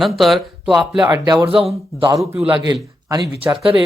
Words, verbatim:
नंतर तो आपल्या अड्ड्यावर जाऊन दारू पिऊ लागेल आणि विचार करेल